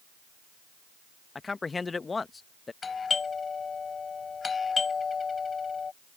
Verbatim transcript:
I comprehended at once that